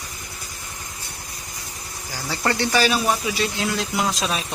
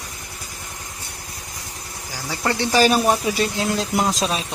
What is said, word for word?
Yan, nagpalit din tayo ng water jet inlet mga sir ito.